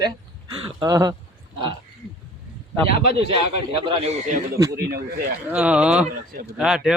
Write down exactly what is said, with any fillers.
આ બાજુ છે આગળ ઢેબરા ને એવું છે બધું પૂરી ને એવું છે. હા